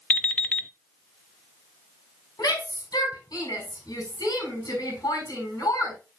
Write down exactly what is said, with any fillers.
Mister Penis, you seem to be pointing north.